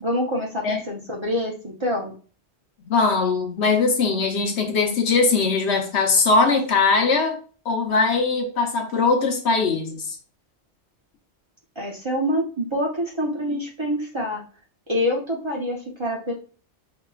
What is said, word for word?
Vamos começar É, pensando sobre esse, então? vamos, mas assim, a gente tem que decidir assim, a gente vai ficar só na Itália ou vai passar por outros países? Essa é uma boa questão para a gente pensar. Eu toparia ficar